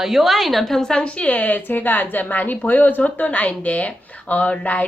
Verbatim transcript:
이 아이는 평상시에 제가 이제 많이 보여줬던 아이인데 어, 라이